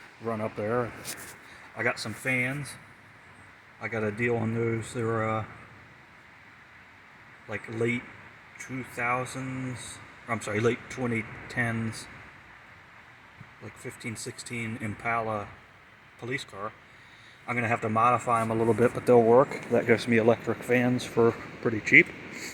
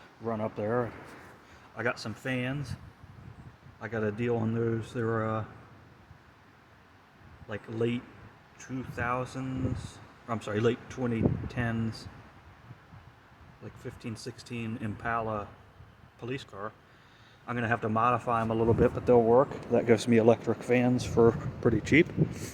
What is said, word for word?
run up there. I got some fans. I got a deal on those. They're uh, like late two thousands. I'm sorry, late twenty tens. Like fifteen, sixteen Impala police car. I'm going to have to modify them a little bit, but they'll work. That gives me electric fans for pretty cheap.